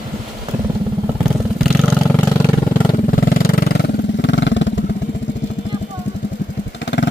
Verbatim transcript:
(no speech)